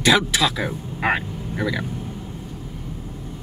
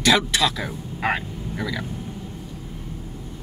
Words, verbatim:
Del Taco. Alright, here we go.